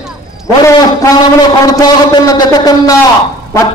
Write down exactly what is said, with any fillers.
మరో స్థానంలో కొనసాగుతున్న జత కన్నా